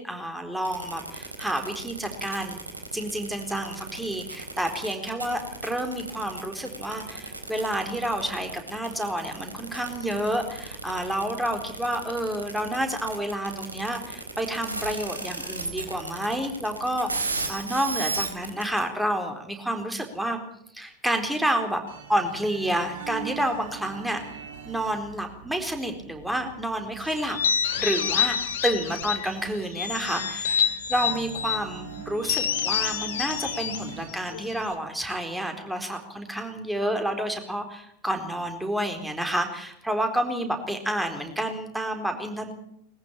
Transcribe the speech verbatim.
อ่า ลองแบบหาวิธีจัดการจริง ๆ จัง ๆ สักที แต่เพียงแค่ว่าเริ่มมีความรู้สึกว่า เวลาที่เราใช้กับหน้าจอเนี่ยมันค่อนข้างเยอะ อ่า แล้วเราคิดว่า เออ เราน่าจะเอาเวลาตรงเนี้ยไปทำประโยชน์อย่างอื่นดีกว่าไหม? แล้วก็ อ่า นอกเหนือจากนั้นน่ะค่ะ เราอะมีความรู้สึกว่า การที่เราแบบอ่อนเพลีย การที่เราบางครั้งเนี่ยนอนหลับไม่สนิท หรือว่านอนไม่ค่อยหลับ หรือว่าตื่นมาตอนกลางคืนเนี่ยนะคะ เรามีความรู้สึกว่า มันน่าจะเป็นผลจากการที่เราอะใช้อะโทรศัพท์ค่อนข้างเยอะ แล้วโดยเฉพาะก่อนนอนด้วย อย่างเงี้ยนะคะ เพราะว่าก็มีแบบไปอ่านเหมือนกันตามแบบอินเทอร์